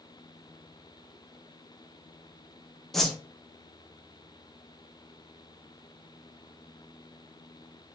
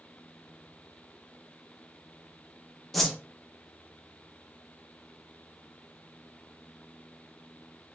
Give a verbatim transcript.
(no speech)